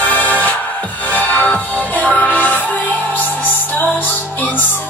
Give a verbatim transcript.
Every frames the stars inside.